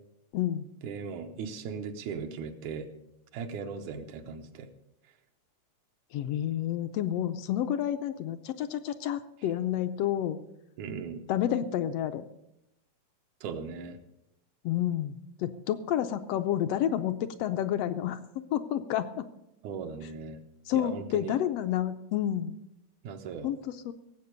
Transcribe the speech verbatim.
うん。で、もう一瞬でチーム決めて、早くやろうぜみたいな感じで。へえ、でも、そのぐらい、なんていうの、ちゃちゃちゃちゃちゃってやんないと、うん。ダメだったよね、あれ。そうだね。うん。で、どっからサッカーボール誰が持ってきたんだぐらいの、なんか、そうだね。いや、そう。で、誰本当にがな、うん。謎よ。ほんとそう。